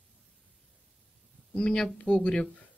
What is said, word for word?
У меня погреб